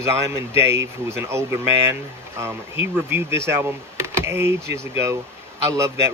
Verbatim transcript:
Simon Dave, who was an older man, um, he reviewed this album ages ago. I love that